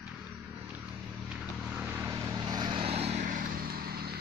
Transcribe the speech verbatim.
(no speech)